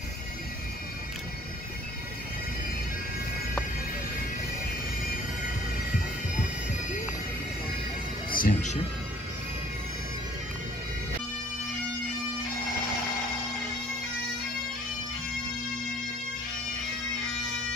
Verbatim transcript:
Zdjęcie.